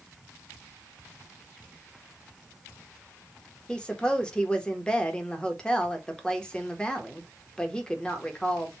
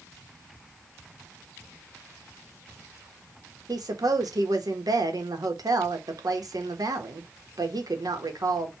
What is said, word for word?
He supposed he was in bed in the hotel at the place in the valley, but he could not recall